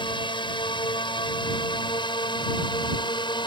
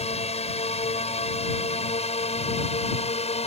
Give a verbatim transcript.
(no speech)